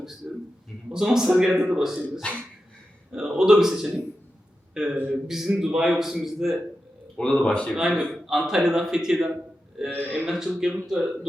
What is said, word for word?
istiyorum. Hı hı. O zaman Sarıyer'de de başlayabilirsin. O da bir seçenek. Bizim Dubai ofisimizde orada da başlayabiliriz. Aynen. Antalya'dan, Fethiye'den emlakçılık yapıp da